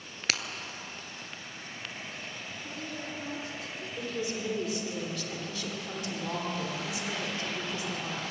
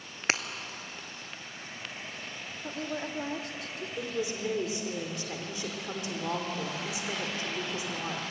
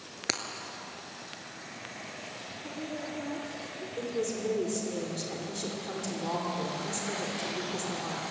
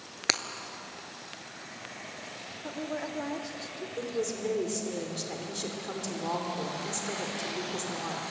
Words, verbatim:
It was very strange that he should come to Longbourn instead of to Lucas Nord.